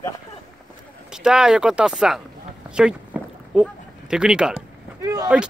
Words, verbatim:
来た横田さん。ひょい。お、テクニカル。はい、来た。